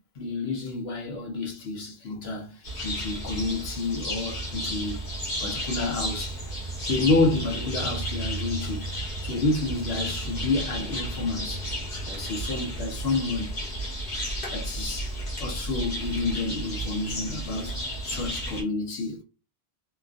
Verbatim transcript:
the reason why all these thieves enter into community or into particular house. They know the particular house they are going to. So which means there should be an informant. There's a some there's someone that is also giving them information about such community.